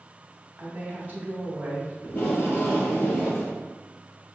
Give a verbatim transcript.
and they have to go away.